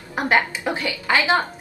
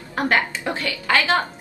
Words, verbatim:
I'm back. Okay, I got